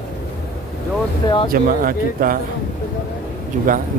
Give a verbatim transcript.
jemaah kita juga